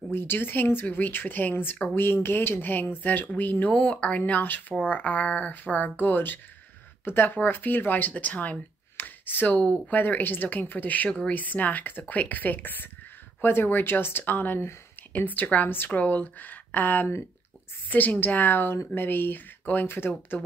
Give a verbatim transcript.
we do things, we reach for things, or we engage in things that we know are not for our for our good, but that were feel right at the time. So whether it is looking for the sugary snack, the quick fix, whether we're just on an Instagram scroll, um, sitting down, maybe going for the, the